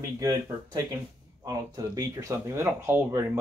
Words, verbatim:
Be good for taking on to the beach or something. They don't hold very much.